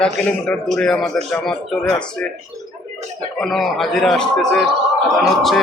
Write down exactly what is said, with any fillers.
Kilometre দূরে আমাদের জামাত চলে আসছে, এখনো হাজিরা আসতেছে, আজান হচ্ছে।